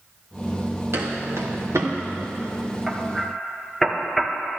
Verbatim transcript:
(no speech)